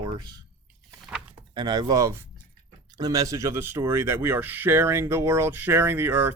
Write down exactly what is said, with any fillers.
And I love the message of the story that we are sharing the world, sharing the earth,